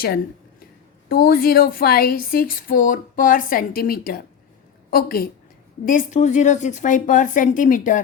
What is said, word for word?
two zero five six four per centimeter. Okay, this two zero six five per centimeter